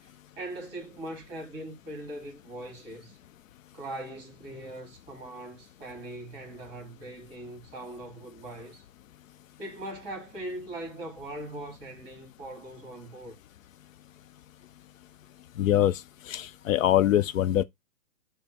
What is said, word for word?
And the ship must have been filled with voices, cries, prayers, commands, panic, and the heartbreaking sound of goodbyes. It must have felt like the world was ending for those on board. Yes, I always wonder